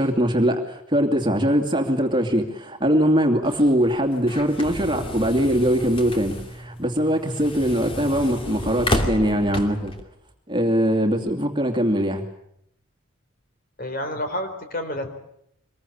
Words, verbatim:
شهر اتناشر، لا شهر تسعة، شهر تسعة ألفين وتلاتة وعشرين قالوا ان هم هيوقفوا لحد شهر اتناشر وبعدين يرجعوا يكملوا تاني. بس انا بقى كسلت من وقتها بقى وما قراتش تاني يعني عامة. أه بس بفكر اكمل يعني. يعني لو حابب تكمل